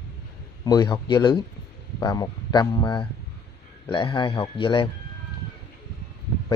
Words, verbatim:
mười hột dưa lưới và một trăm lẻ hai hột dưa leo.